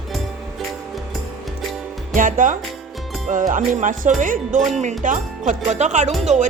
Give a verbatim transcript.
हे आतां आमी मातसो वेळ दोन मिनटां खतखतो काडूंक दवर